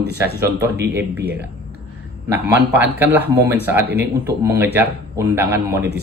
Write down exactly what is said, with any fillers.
monetisasi, contoh di F B ya kan. Nah, manfaatkanlah momen saat ini untuk mengejar undangan monetisasi.